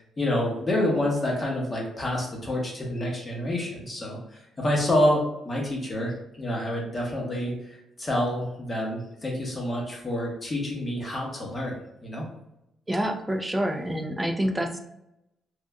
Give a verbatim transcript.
you know, they're the ones that kind of like pass the torch to the next generation. So if I saw my teacher, you know, I would definitely tell them, thank you so much for teaching me how to learn, you know? Yeah, for sure. And I think that's